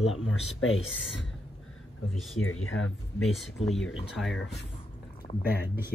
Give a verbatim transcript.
a lot more space over here. You have basically your entire bed here.